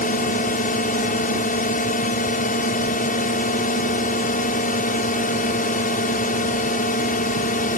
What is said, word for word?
(no speech)